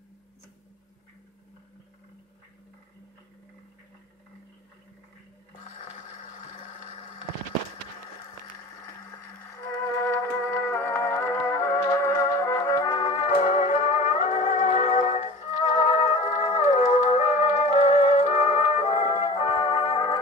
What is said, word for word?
(no speech)